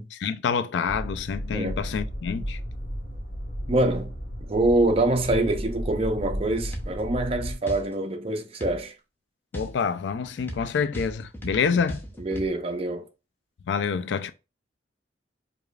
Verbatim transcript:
Sempre tá lotado, sempre tem É. bastante gente. Mano, vou dar uma saída aqui, vou comer alguma coisa, mas vamos marcar de se falar de novo depois, o que você acha? Opa, vamos sim, com certeza. Beleza? Beleza, valeu. Valeu, tchau, tchau.